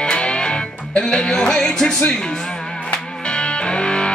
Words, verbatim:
and let your hatred cease.